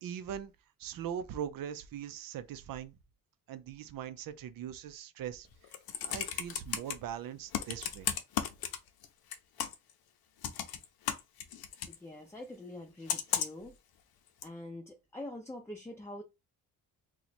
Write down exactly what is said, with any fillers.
Even slow progress feels satisfying, and these mindset reduces stress. I feels more balanced this way. Yes, I totally agree with you. And I also appreciate how